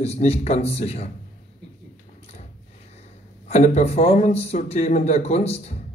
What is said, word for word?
ist nicht ganz sicher. Eine Performance zu Themen der Kunst